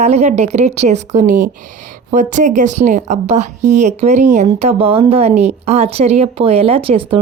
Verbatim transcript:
చాలాగా డెకరేట్ చేసుకుని వచ్చే గెస్ట్ని అబ్బా ఈ ఎక్వేరియం ఎంత బాగుందో అని ఆశ్చర్యపోయేలా చేస్తూ